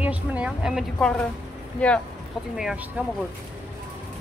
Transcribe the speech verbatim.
Eerst meneer, en met uw karren. Ja, gaat u mee eerst. Helemaal goed.